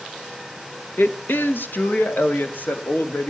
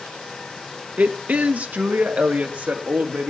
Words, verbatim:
"It is Julia Eliot," said old Betty.